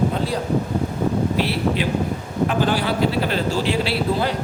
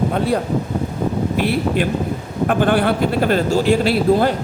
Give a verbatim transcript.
मान लिया P M. अब बताओ यहाँ कितने कर रहे हैं, दो, एक नहीं दो है।